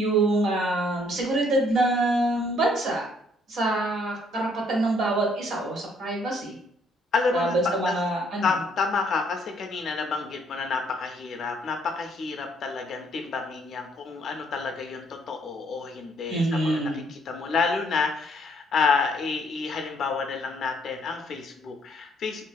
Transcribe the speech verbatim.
Yung, um, seguridad ng bansa sa karapatan ng bawat isa o sa privacy Alam mo laban sa napaka mga tam ano tama ka kasi kanina nabanggit mo na napakahirap, napakahirap talagang timbangin 'yan kung ano talaga yung totoo o hindi sa mga Mhm. nakikita mo lalo na, ah, i i halimbawa na lang natin ang Facebook. Face